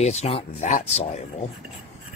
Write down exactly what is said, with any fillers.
It's not that soluble.